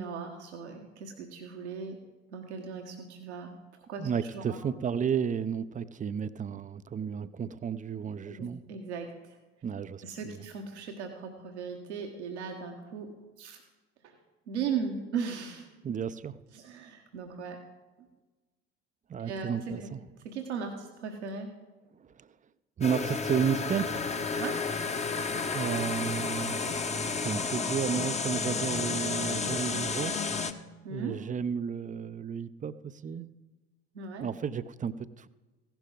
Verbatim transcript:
miroir sur, heu, qu'est-ce que tu voulais, dans quelle direction tu vas, pourquoi tu Ouais, qui toujours te font un parler et non pas qui émettent un comme un compte rendu ou un Ex jugement. exact. Ouais, je vois ce que Ceux tu veux qui te dire. font toucher ta propre vérité et là, d'un coup, bim! Bien sûr. Donc ouais. Ah, Et heu, très c'est intéressant. c'est qui ton artiste préféré? Mon artiste mystère? Ouais. Hem, c'est un peu dur, moi comme j'adore le Mmh le rock, mh. j'aime le le hip-hop aussi. En Ouais. fait, j'écoute un peu de tout.